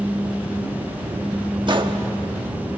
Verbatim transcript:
(no speech)